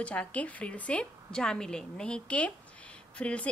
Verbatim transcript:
जाके फ्रिल से जा मिले, नहीं के फ्रिल से